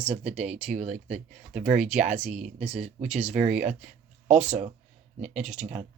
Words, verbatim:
of the day too, like the the very jazzy. This is which is very uh, also an interesting kind of